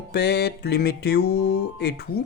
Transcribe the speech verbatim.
Limiteo et tout.